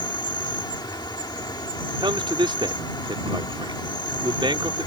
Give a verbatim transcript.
Comes to this then, said Craig Frank. We'll bank off the